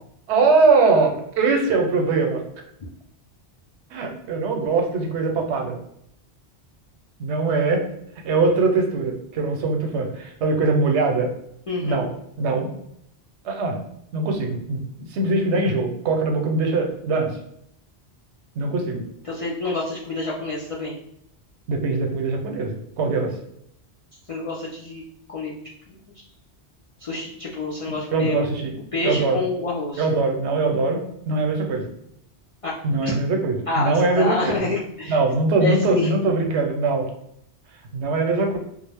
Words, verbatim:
Oh, esse é o problema. Eu não gosto de coisa papada. Não é. É outra textura, que eu não sou muito fã. Sabe, coisa molhada? Uhum. Não, não. Ah, não consigo. Simplesmente me dá enjoo. Coca na boca me deixa dane-se. Não consigo. Então você não gosta de comida japonesa também? Depende da comida japonesa. Qual delas? Você não gosta de comer, tipo, sushi? Tipo, você não gosta de comer o peixe com o arroz? Eu adoro. Não, eu adoro. Não é a mesma coisa. Ah. Não é a mesma coisa. Ah, não é a mesma tá. coisa. Não, não tô, não, tô, não tô brincando. Não. Não é a mesma coisa.